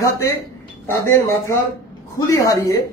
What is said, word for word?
হাতে তাদের মাথার খুলি হারিয়ে